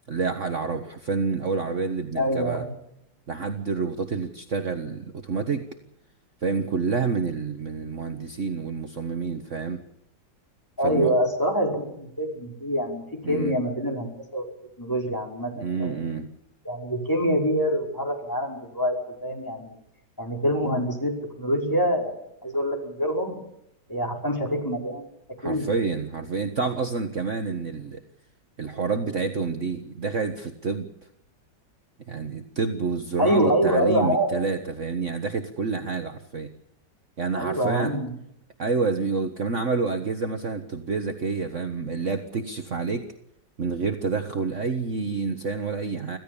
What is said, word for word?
اللي هي العرب حرفيا من اول العربيه اللي ايوه. بنركبها لحد الروبوتات اللي بتشتغل اوتوماتيك، فاهم؟ كلها من ال- من المهندسين والمصممين، فاهم؟ ايوه فالم... الصراحه أنا شايف ان في يعني في كيمياء ما مم. بين الهندسه والتكنولوجيا عامه، مم. فاهم؟ مم. يعني الكيمياء دي هي اللي بتحرك العالم دلوقتي، فاهم يعني؟ يعني غير مهندسين التكنولوجيا، عايز اقول لك من غيرهم هي حرفيا مش هتكمل، يعني مش هتكمل. حرفيا حرفيا انت تعرف اصلا كمان ان ال- الحوارات بتاعتهم دي دخلت في الطب، يعني الطب والزراعه ايوه ايوه ايوه والتعليم عارف. التلاته، فاهمني؟ يعني دخلت في كل حاجه حرفيا، يعني ايوه يا حرفيا. عم. ايوه يا زميلي، وكمان عملوا اجهزه مثلا طبيه ذكيه، فاهم؟ اللي هي بتكشف عليك من غير تدخل اي انسان ولا اي حاجه.